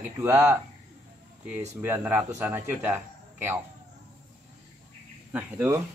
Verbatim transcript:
Kedua di sembilan ratusan aja udah keok. Nah itu